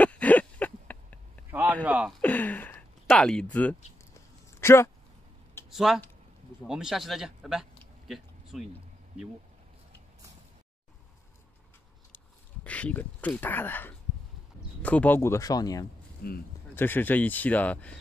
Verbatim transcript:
啥这是？大李子，吃。酸。我们下期再见，拜拜。给，送给你礼物。吃一个最大的。抠包谷的少年。嗯，这是这一期的